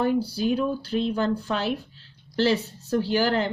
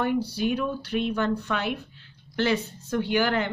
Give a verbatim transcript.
zero three one five plus, so here I am